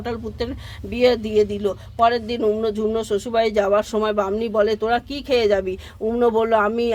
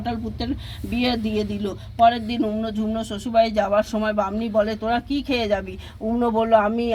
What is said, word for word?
তার পুত্রের বিয়ে দিয়ে দিল। পরের দিন উমনো ঝুমনো শ্বশুরবাড়ি যাওয়ার সময় বামনি বলে, তোরা কি খেয়ে যাবি? উমনো বলল, আমি